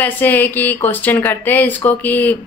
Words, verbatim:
ऐसे है कि क्वेश्चन करते हैं इसको कि